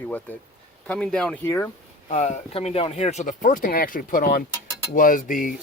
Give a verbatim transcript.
with it. Coming down here, uh, coming down here, so the first thing I actually put on was the